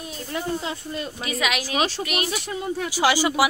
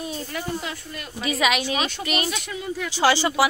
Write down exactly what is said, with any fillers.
এগুলো কিন্তু আসলে ডিজাইনের প্রিন্ট ছয়শো